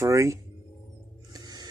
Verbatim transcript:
three.